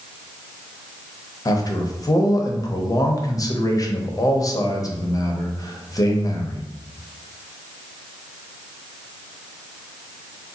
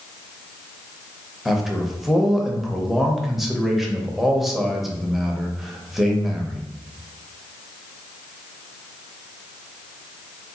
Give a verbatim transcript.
After a full and prolonged consideration of all sides of the matter, they married.